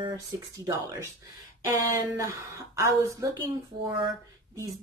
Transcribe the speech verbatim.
sixty dollars. And I was looking for these